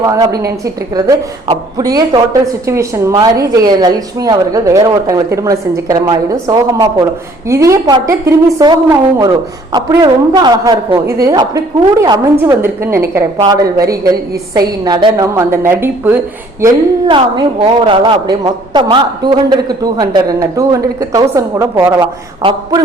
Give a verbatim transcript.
வாங்க அப்படின்னு நினைச்சிட்டு இருக்கிறது அப்படியே டோட்டல் சிச்சுவேஷன் மாதிரி ஜெயலட்சுமி அவர்கள் வேற ஒருத்தவங்களை திருமணம் செஞ்சுக்கிற மாதிரி சோகமா போடும். இதே பாட்டு திரும்பி சோகமாகவும் வரும். அப்படியே ரொம்ப அழகா இருக்கும். இது அப்படி கூடி அமைஞ்சு வந்திருக்குன்னு நினைக்கிறேன். பாடல் வரிகள், இசை, நடனம், அந்த நடிப்பு எல்லாமே ஓவராலா அப்படியே மொத்தமா டூ ஹண்ட்ரடுக்கு டூ ஹண்ட்ரட் என்ன டூ ஹண்ட்ரடுக்கு தௌசண்ட் கூட போடலாம். அப்படி